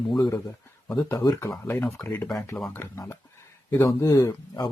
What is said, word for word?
மூழ்கிறத வந்து தவிர்க்கலாம் line of credit பேங்க்ல வாங்குறதுனால. இதை வந்து